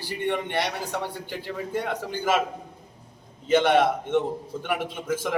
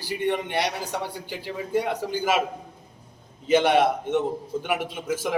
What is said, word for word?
CD న్యాయమైన సమస్యకు చర్చ పెడితే అసెంబ్లీకి రాడు. ఇలా ఏదో పొద్దున అడుగుతున్న ప్రశ్నలు